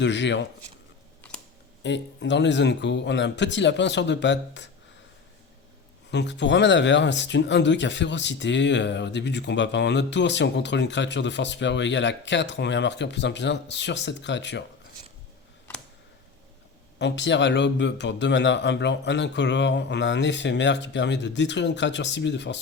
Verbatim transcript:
de géant. Et dans les Zenko, on a un petit lapin sur deux pattes. Donc pour un mana vert, c'est une un deux qui a férocité euh, au début du combat. Pendant notre tour, si on contrôle une créature de force supérieure ou égale à quatre, on met un marqueur plus un plus un sur cette créature. Empire à l'aube pour deux mana, un blanc, un incolore. On a un éphémère qui permet de détruire une créature ciblée de force